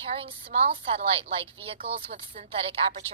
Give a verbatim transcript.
carrying small satellite-like vehicles with synthetic aperture